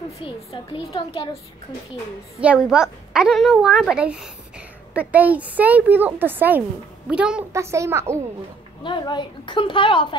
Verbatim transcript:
confused, so please don't get us confused. Yeah, we both. I don't know why, but they, but they say we look the same. We don't look the same at all. No, like compare our faces.